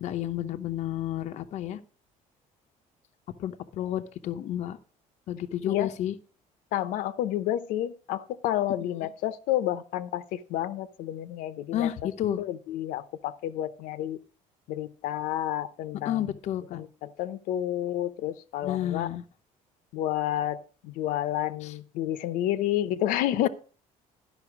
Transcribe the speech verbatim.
nggak yang bener-bener apa ya, upload-upload gitu, nggak nggak gitu juga iya. sih. Sama aku juga sih, aku kalau di medsos tuh bahkan pasif banget sebenarnya. Jadi ah, medsos itu. tuh lebih aku pakai buat nyari berita tentang ah, betul, kan. tertentu, terus kalau nah. enggak buat jualan diri sendiri gitu kan.